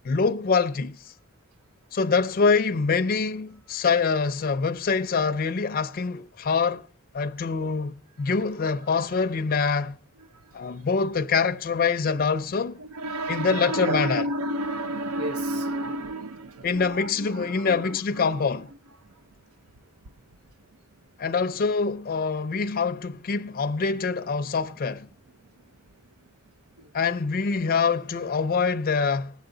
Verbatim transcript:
low qualities. So that's why many si- uh, so websites are really asking her uh, to give the password in a, uh, both the character wise and also in the letter manner, Yes. in a mixed in a mixed compound. And also uh, we have to keep updated our software, and we have to avoid the